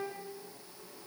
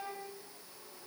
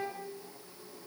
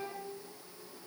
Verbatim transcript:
(no speech)